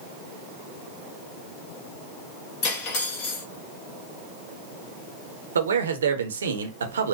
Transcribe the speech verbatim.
But where has there been seen a public